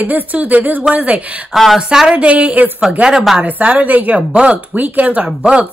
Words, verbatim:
this Tuesday, this Wednesday. Uh, Saturday is forget about it. Saturday, you're booked. Weekends are booked.